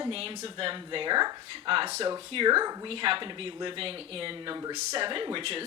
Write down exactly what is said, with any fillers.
names of them there. Uh, so here we happen to be living in number seven, which is